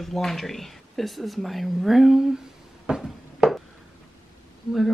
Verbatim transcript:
laundry. This is my room. Literally